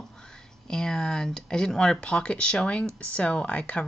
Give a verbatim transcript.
and I didn't want her pocket showing, so I covered